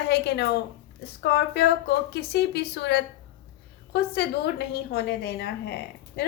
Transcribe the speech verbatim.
है कि no, Scorpio को किसी भी सूरत खुद से दूर नहीं होने देना है।